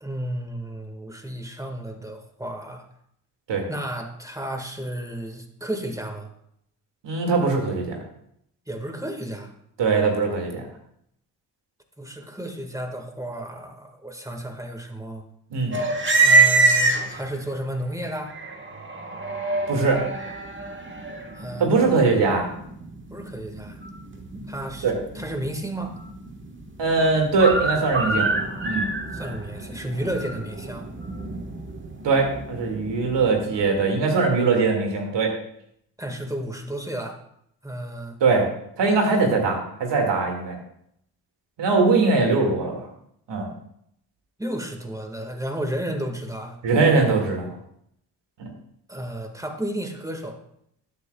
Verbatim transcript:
嗯，五十以上了的话，对，那他是科学家吗？嗯，他不是科学家，也不是科学家。对，他不是科学家，不是科学家的话，我想想还有什么？嗯，嗯，他是做什么农业的？不是，他不是科学呃，家，不是科学家。他是对，他是明星吗？嗯，对，应该算是明星，嗯，算是明星，是娱乐界的明星。对，他是娱乐界的，应该算是娱乐界的明星，对，但是都五十多岁了。嗯，对，他应该还得再大，还再大应该，现在我估计应该也六十多了吧，嗯，六十多的，然后人人都知道啊。人人都知道，嗯，呃，他不一定是歌手。